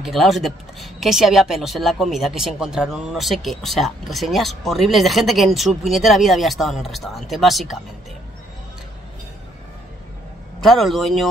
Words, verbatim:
Que claro, si te, que si había pelos en la comida, que si encontraron no sé qué, o sea, reseñas horribles de gente que en su puñetera vida había estado en el restaurante, básicamente. Claro, el dueño